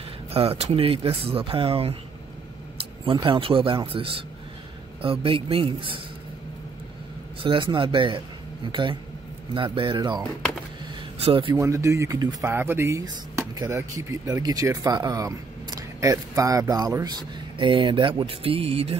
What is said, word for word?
Uh, twenty-eight, this is a pound, one pound, twelve ounces of baked beans. So that's not bad, okay? Not bad at all. So if you wanted to do, you could do five of these. Okay, that'll keep you. That'll get you at five, um, at five dollars, and that would feed